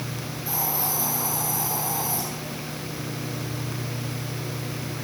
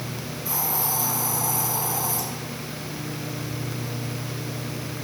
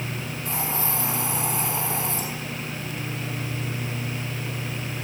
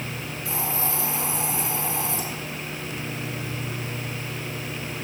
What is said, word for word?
(no speech)